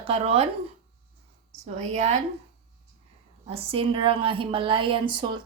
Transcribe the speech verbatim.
karon. So ayan, asin ra nga Himalayan salt